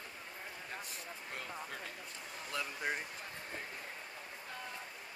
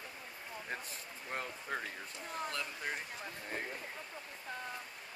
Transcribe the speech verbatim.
It's twelve thirty or something. eleven thirty? There you go.